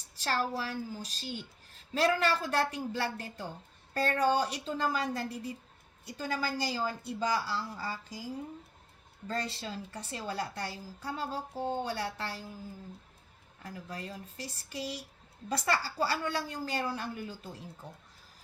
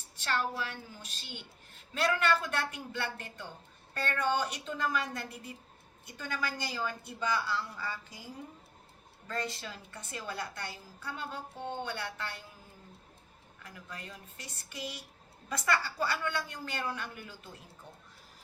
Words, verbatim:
Chawan Mochi. Meron na ako dating vlog nito. Pero ito naman, nandito, ito naman ngayon, iba ang aking version. Kasi wala tayong kamaboko, wala tayong, ano ba yon, fish cake. Basta ako ano lang yung meron ang lulutuin ko.